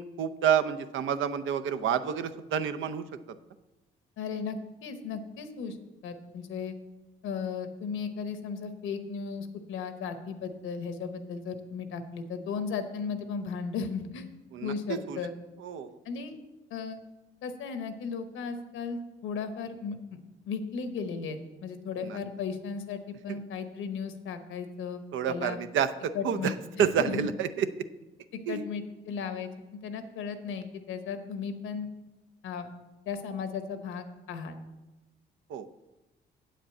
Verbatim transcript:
खूपदा म्हणजे समाजामध्ये वगैरे वाद वगैरे सुद्धा निर्माण होऊ शकतात का? अरे, नक्कीच, नक्कीच होऊ शकतात. म्हणजे अ, तुम्ही एखादी समजा फेक न्यूज कुठल्या जातीबद्दल, ह्याच्याबद्दल जर तुम्ही टाकली, तर दोन जात्यांमध्ये पण भांडण होऊ नक्कीच होऊ शकतं. शकतो. हो. आणि अ, कसं आहे ना, की लोकं आजकाल थोडाफार म म विकली गेलेली आहेत. म्हणजे थोडेफार न पैशांसाठी पण काहीतरी न्यूज टाकायचं, थोडंफार त्याला नाही, जास्त खूप तिखट-मीठ जास्त झालेलं आहे. तिखट-मीठ लावायची. पण त्यांना कळत नाही, की त्याचा तुम्ही पण अ, त्या समाजाचा भाग आहात. हो.